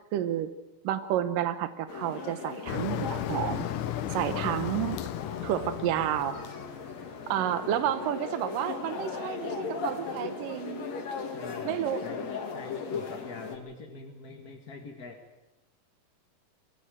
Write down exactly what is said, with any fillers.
คือบางคนเวลาผัดกะเพราจะใส่ทั้งหัวหอมใส่ทั้งถั่วฝักยาวอ่าแล้วบางคนก็จะบอกว่ามันไม่ใช่ไม่ใช่กะเพราที่แท้จริงไม่รู้ถั่วฝักยาวที่ไม่ใช่ไม่ไม่ไม่ใช่ที่แท้